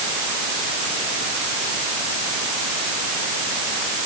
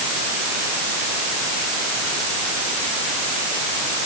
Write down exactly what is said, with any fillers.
(no speech)